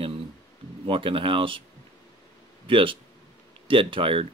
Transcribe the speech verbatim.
and walk in the house, just dead tired.